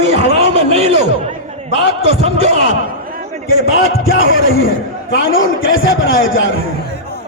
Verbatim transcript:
हवाओं में नहीं लो, बात को समझो आप कि बात क्या हो रही है, कानून कैसे बनाए जा रहे हैं।